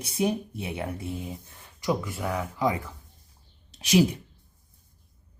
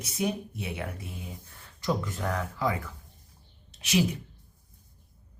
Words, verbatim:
Eksi y geldi. Çok güzel. Harika. Şimdi